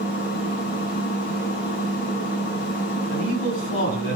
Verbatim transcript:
An evil thought